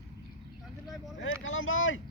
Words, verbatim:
তানজিল ভাই বল। এই কালাম ভাই